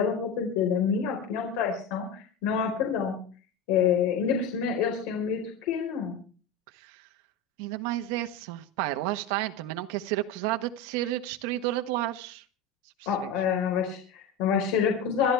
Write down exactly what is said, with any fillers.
ela volta a dizer, na minha opinião, traição, não há perdão. É, ainda por cima, eles têm um miúdo pequeno. Ainda mais essa. Pá, lá está, eu também não quer ser acusada de ser destruidora de lares. Oh, não, vais, não vais ser acusada.